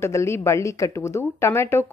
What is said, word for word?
ದಲ್ಲಿ ಬಳ್ಳಿ ಕಟ್ಟುವುದು, ಟೊಮೆಟೊ